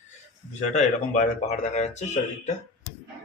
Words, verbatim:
বিষয়টা এরকম, বাইরে পাহাড় দেখা যাচ্ছে চারিদিকটা।